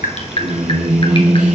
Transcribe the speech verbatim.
(no speech)